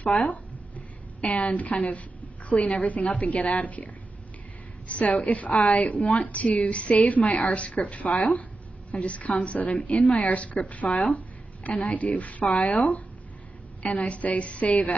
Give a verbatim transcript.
file and kind of clean everything up and get out of here. So if I want to save my R script file, I just come so that I'm in my R script file, and I do File, and I say Save As.